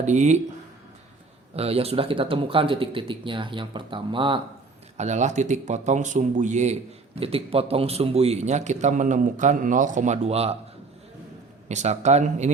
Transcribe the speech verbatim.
Tadi eh, yang sudah kita temukan titik-titiknya. Yang pertama adalah titik potong sumbu Y. Titik potong sumbu Y-nya kita menemukan nol koma dua. Misalkan ini